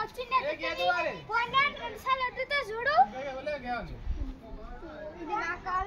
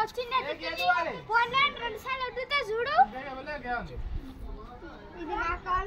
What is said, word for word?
Pone a